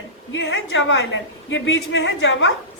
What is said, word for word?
ये है Java island, ये बीच में है जावा